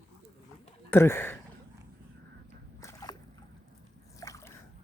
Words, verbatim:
Трих.